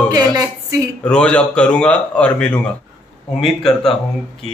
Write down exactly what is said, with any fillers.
okay, let's see. रोज अब करूंगा और मिलूंगा। उम्मीद करता हूँ कि